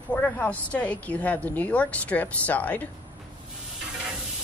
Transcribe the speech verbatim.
Porterhouse steak, you have the New York strip side,